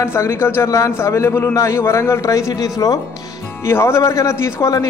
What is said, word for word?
Lands, agriculture lands available ఉన్నాయి Warangal try సిటీస్లో. ఈ హౌస్ ఎవరికైనా తీసుకోవాలని